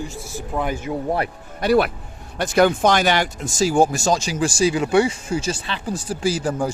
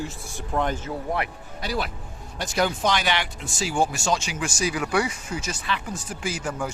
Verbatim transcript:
to surprise your wife. Anyway, let's go and find out and see what Miss Oching with Sylvia LaBouffe, who just happens to be the most